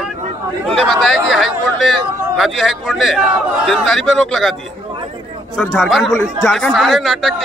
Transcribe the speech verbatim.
उन्होंने बताया कि हाईकोर्ट ने राज्य हाईकोर्ट ने गिरफ्तारी पर रोक लगा दी है। सर झारखंड पुलिस झारखंड नाटक